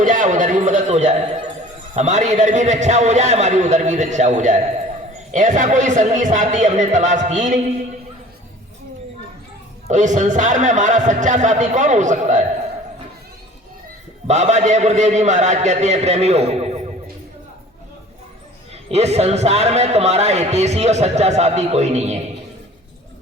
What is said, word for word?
हो जाए, उधर भी मदद हो जाए, हमारी इधर भी रक्षा हो जाए, हमारी उधर भी रक्षा हो जाए। ऐसा कोई संगी साथी हमने तलाश की नहीं। तो इस संसार में हमारा सच्चा साथी कौन हो सकता है? बाबा जय गुरुदेव जी महाराज कहते हैं, प्रेमियों, इस संसार में तुम्हारा हितैषी और सच्चा साथी कोई नहीं है।